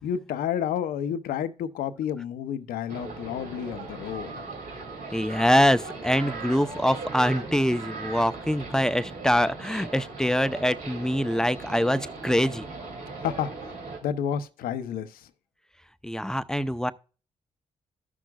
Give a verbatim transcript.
You tired out, you tried to copy a movie dialogue loudly on the road. Yes, and group of aunties walking by star- stared at me like I was crazy. That was priceless. Yeah, and why?